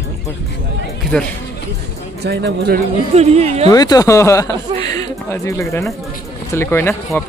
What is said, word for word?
किधर China border वही तो अजीब लग रहा है ना। चलिए कोई ना,